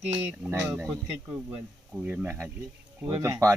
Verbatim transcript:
कि खुद के ट्यूबवेल? कुएं में है जी। कुएं में?